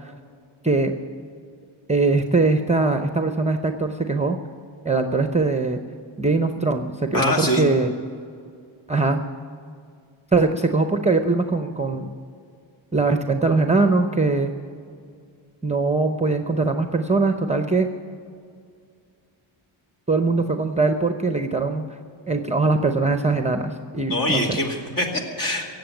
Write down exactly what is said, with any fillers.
que eh, este, esta, esta persona, este actor se quejó, el actor este de Game of Thrones, se quejó Ah, sí. porque, ajá, o sea, se, se quejó porque había problemas con, con la vestimenta de los enanos, que no podían contratar más personas, total que todo el mundo fue contra él porque le quitaron el trabajo a las personas esas enanas, y No, y no es sé. que